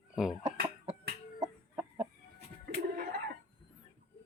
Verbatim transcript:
Oh.